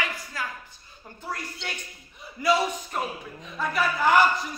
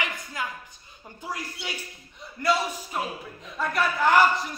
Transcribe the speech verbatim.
snipes, I'm three sixty, no scoping. I got the options